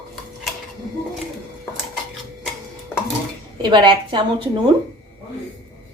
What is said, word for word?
এবার এক চামচ নুন,